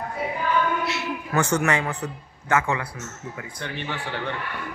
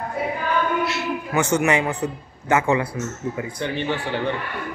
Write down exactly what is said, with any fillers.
मसूद नाही, मसूद दाखवला असं दुपारी. सर मी बसवलाय बरं.